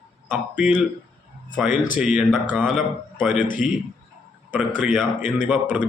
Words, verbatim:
appeal file ചെയ്യേണ്ട കാലപരിധി, പ്രക്രിയ എന്നിവ പ്രതി